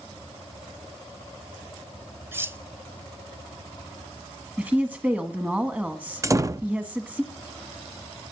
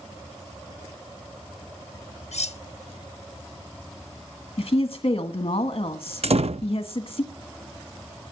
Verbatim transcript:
If he has failed in all else, he has succeeded.